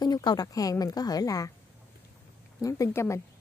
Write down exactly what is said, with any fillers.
có nhu cầu đặt hàng mình có thể là nhắn tin cho mình